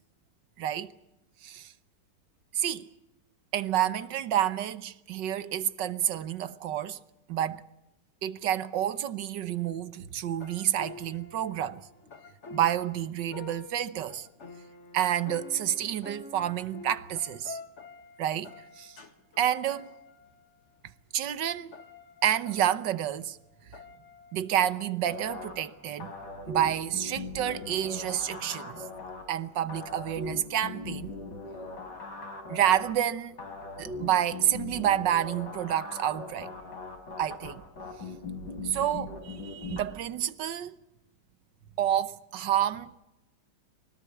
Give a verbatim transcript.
right? See, environmental damage here is concerning, of course, but it can also be removed through recycling programs, biodegradable filters, and uh, sustainable farming practices, right? And uh, children and young adults, they can be better protected by stricter age restrictions and public awareness campaign rather than by simply by banning products outright, I think. So the principle of harm